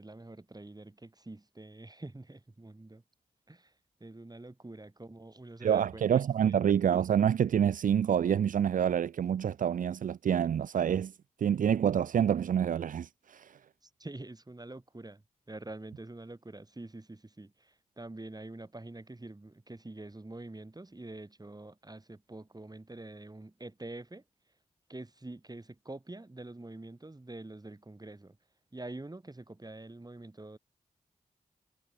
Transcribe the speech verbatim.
Es la mejor trader que existe en el mundo. Es una locura como uno se Pero da cuenta asquerosamente que rica, o sea, no es que tiene cinco o diez millones de dólares, que muchos estadounidenses los tienen, o sea, es, tiene, tiene cuatrocientos millones de dólares. sí, es una locura. eh, Realmente es una locura. Sí, sí, sí, sí, sí. También hay una página que sirve, que sigue esos movimientos y de hecho hace poco me enteré de un E T F que sí, que se copia de los movimientos de los del Congreso. Y hay uno que se copia del movimiento